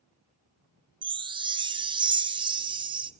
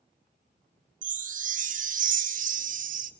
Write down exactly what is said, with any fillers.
(no speech)